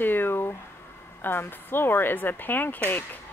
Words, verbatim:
to um, floor is a pancake